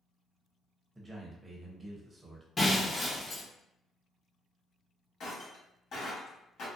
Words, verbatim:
The giant bade him give the sword.